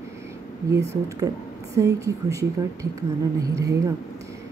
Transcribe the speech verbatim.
ये सोचकर सई की खुशी का ठिकाना नहीं रहेगा।